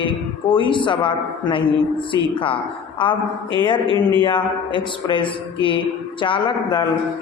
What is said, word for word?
कोई सबक नहीं सीखा। अब एयर इंडिया एक्सप्रेस के चालक दल